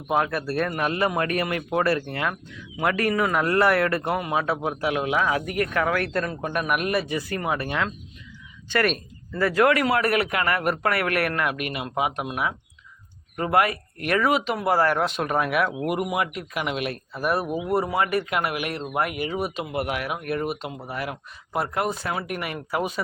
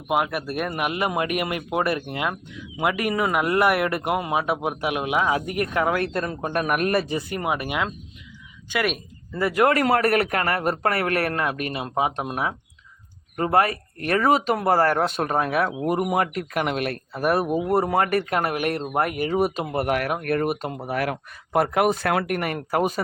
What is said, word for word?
பார்க்கறதுக்கு நல்ல மடி அமைப்போடு இருக்குங்க. மடி இன்னும் நல்லா எடுக்கும். மாட்டை பொறுத்த அளவில் அதிக கறவை திறன் கொண்ட நல்ல ஜெர்சி மாடுங்க. சரி, இந்த ஜோடி மாடுகளுக்கான விற்பனை விலை என்ன அப்படின்னு நம்ம பார்த்தோம்னா ரூபாய் எழுபத்தொம்போதாயிரரூவா சொல்கிறாங்க ஒரு மாட்டிற்கான விலை. அதாவது ஒவ்வொரு மாட்டிற்கான விலை ரூபாய் எழுபத்தொம்போதாயிரம் எழுபத்தொம்போதாயிரம் பர் கவ் செவன்ட்டி நைன் தௌசண்ட்